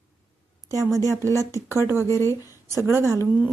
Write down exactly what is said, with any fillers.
त्यामध्ये आपल्याला तिखट वगैरे सगळं घालून